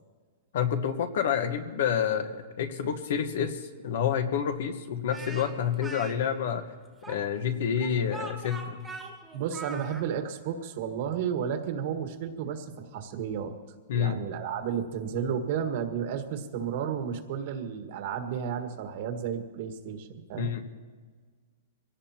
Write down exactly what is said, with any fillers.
انا كنت بفكر اجيب آه، اكس بوكس سيريس اس اللي هو هيكون رخيص، وفي نفس الوقت هتنزل عليه لعبة آه، جي تي اي ستة. بص انا بحب الاكس بوكس والله، ولكن هو مشكلته بس في الحصريات، يعني امم. الالعاب اللي بتنزل له وكده ما بيبقاش باستمرار، ومش كل الالعاب ليها يعني صلاحيات زي البلاي ستيشن، فاهم؟ امم.